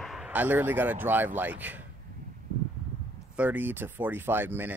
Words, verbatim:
I literally got to drive like thirty to forty-five minutes